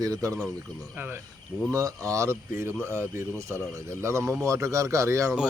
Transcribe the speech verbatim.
തീരത്താണ് നമ്മൾ നിൽക്കുന്നത്. മൂന്ന് ആറ് തീരുന്ന തീരുന്ന സ്ഥലമാണ്. ഇതെല്ലാം നമ്മൾ മോട്ടോക്കാർക്ക് അറിയാവുന്ന